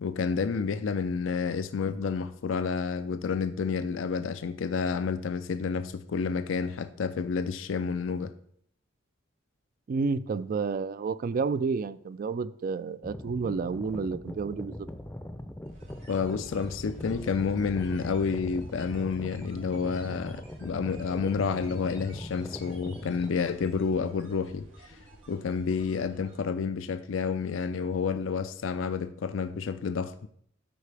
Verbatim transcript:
وكان دايما بيحلم إن اسمه يفضل محفور على جدران الدنيا للأبد، عشان كده عمل تماثيل لنفسه في كل مكان حتى في بلاد الشام والنوبة. امم طب آه، هو كان بيعبد ايه؟ يعني كان بيعبد آه، اتون ولا امون ولا كان بيعبد ايه بالظبط؟ وبص، رمسيس التاني كان مؤمن قوي بأمون، يعني اللي هو بأمون أمون را اللي هو إله الشمس، وكان بيعتبره أبو الروحي. وكان بيقدم قرابين بشكل يومي يعني، وهو اللي وسع معبد الكرنك بشكل ضخم.